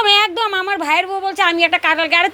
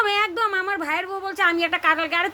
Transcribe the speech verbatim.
একদম আমার ভাইয়ের বউ বলছে আমি একটা কাঁঠাল গাছ